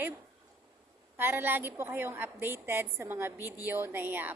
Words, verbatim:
para lagi po kayong updated sa mga video na i-upload.